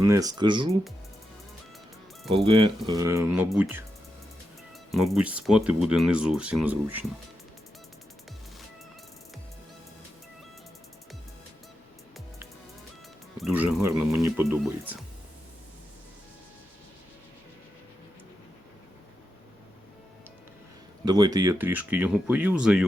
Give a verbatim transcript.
не скажу, але, е, мабуть, мабуть, спати буде не зовсім зручно. Дуже гарно, мені подобається. Давайте я трішки його поюзаю.